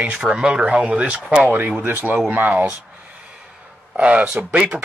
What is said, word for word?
for a motorhome with this quality, with this low miles. Uh, so be prepared.